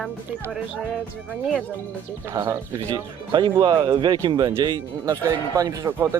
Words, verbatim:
Do tej pory, że drzewa nie jedzą ludzi. Aha, widzi. Pani była w Wielkim Będzie i na przykład jakby pani przyszła koło tego